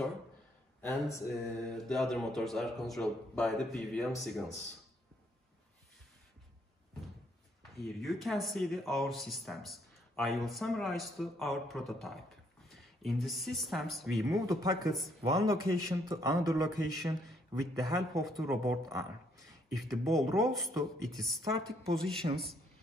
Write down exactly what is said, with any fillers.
and uh, the other motors are controlled by the P W M signals. Here you can see the, our systems. I will summarize to our prototype. In the systems, we move the packets one location to another location with the help of the robot arm. If the ball rolls to its starting positions,